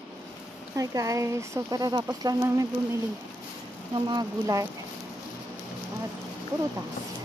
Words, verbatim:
Hi guys, so karatapos lang namin bumili ng mga gulay at prutas.